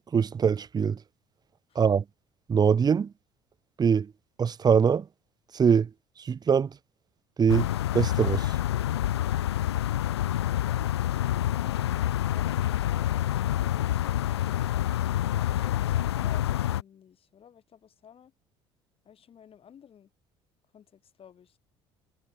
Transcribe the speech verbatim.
größtenteils spielt? A. Nordien, B. Ostana, C. Südland, D. Westeros. Nicht, oder? Weil ich glaube, Astana habe ich schon mal in einem anderen Kontext, glaube ich.